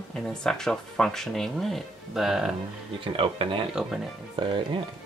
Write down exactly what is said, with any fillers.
And then sexual functioning, the... Mm, you can open it. You open it. But yeah.